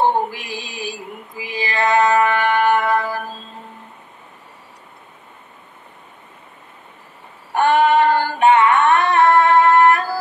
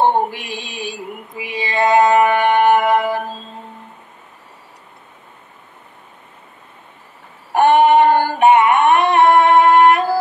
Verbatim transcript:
biên quyền. Ơn đã